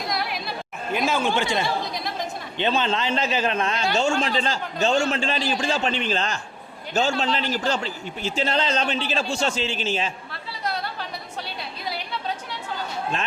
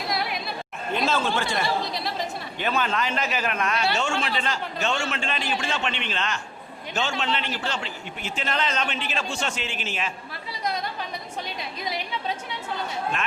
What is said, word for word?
என்ன உங்களுக்கு பிரச்சனை? ஏமா நான் என்ன கேட்குறேன்னா கவர்மெண்ட்னா கவர்மெண்ட்னா நீங்கள் இப்படி தான் பண்ணுவீங்களா? கவர்மெண்ட்னா நீங்கள் இப்படி தான் இப்போ இத்தனை நாளாக எல்லாமே இன்றைக்கி புதுசாக செய்கிறீங்க நீங்கள். மக்களுக்காக தான் பண்ணதுன்னு சொல்லிட்டேன். இதில் என்ன பிரச்சனைன்னு சொல்லுங்கள்.